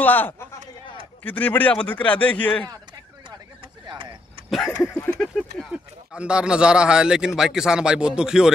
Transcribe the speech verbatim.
कितनी बढ़िया मदद करा, देखिए शानदार नजारा है। लेकिन भाई किसान भाई बहुत दुखी हो रहे।